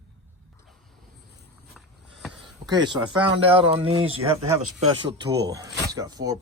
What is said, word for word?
Okay, so I found out on these, you have to have a special tool. It's got four